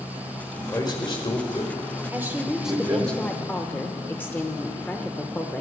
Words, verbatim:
As she reached the bench-like altar, extending in front of the pulpit,